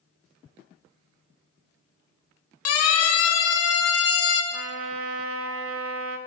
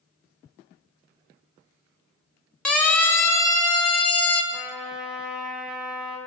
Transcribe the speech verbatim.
(no speech)